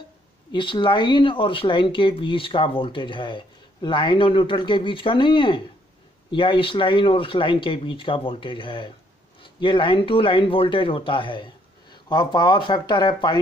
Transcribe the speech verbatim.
इस लाइन और इस लाइन के बीच का वोल्टेज है, लाइन और न्यूट्रल के बीच का नहीं है, या इस लाइन और इस लाइन के बीच का वोल्टेज है। ये लाइन टू लाइन वोल्टेज होता है और पावर फैक्टर है